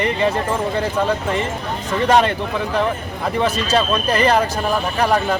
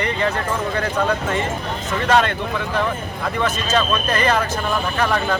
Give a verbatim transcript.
गॅझेटवर वगैरे चालत नाही. संविधान आहे, जोपर्यंत आदिवासींच्या कोणत्याही आरक्षणाला धक्का लागणार